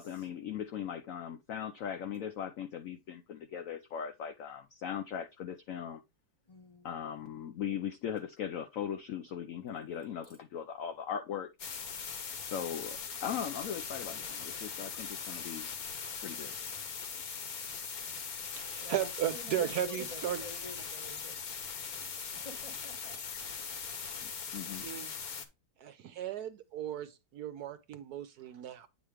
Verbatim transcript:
I mean, even between like um soundtrack, I mean, there's a lot of things that we've been putting together as far as like um soundtracks for this film. Mm. Um, we we still have to schedule a photo shoot so we can kind of get, you know, so we can do all the all the artwork. So I don't know, I'm really excited about this. It's just, I think it's going to be pretty good. Have, uh, Derek, have you started? Mm-hmm. Ahead, or is your marketing mostly now?